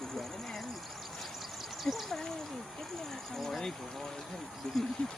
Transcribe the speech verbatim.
Ano ba yan? Ano ba yan?